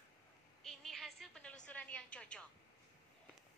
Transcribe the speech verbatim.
Ini hasil penelusuran yang cocok.